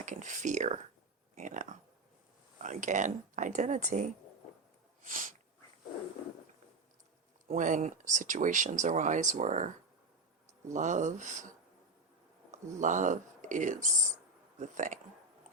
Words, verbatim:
in fear, you know. Again, identity. When situations arise where love, love is the thing.